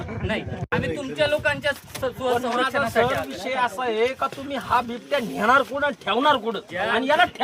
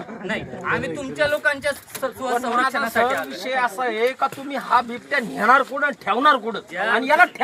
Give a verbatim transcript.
नाही, आम्ही तुमच्या लोकांच्या संरक्षणासाठी विषय असा आहे का तुम्ही हा बिबट्या नेणार कुठं ठेवणार कुठं आणि याला